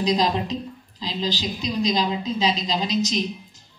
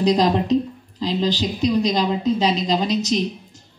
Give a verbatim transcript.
ఉంది కాబట్టి, ఆయనలో శక్తి ఉంది కాబట్టి దాన్ని గమనించి